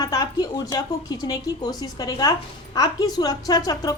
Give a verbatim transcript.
आपकी ऊर्जा को खींचने की कोशिश करेगा, आपकी सुरक्षा चक्र